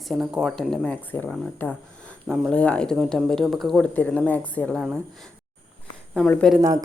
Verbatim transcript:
മാക്സിയാണ്, കോട്ടൻ്റെ മാക്സികളാണ് കേട്ടോ. നമ്മൾ ഇരുന്നൂറ്റമ്പത് രൂപയ്ക്ക് കൊടുത്തിരുന്ന മാക്സികളാണ്. നമ്മൾ പെരുന്നാൾ